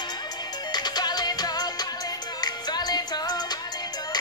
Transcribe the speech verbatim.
(no speech)